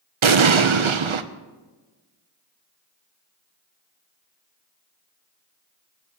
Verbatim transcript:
(no speech)